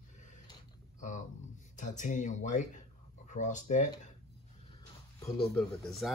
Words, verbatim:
um, titanium white across that. Put a little bit of a design